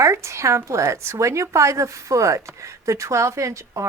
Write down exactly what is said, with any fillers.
Our templates, when you buy the foot, the twelve inch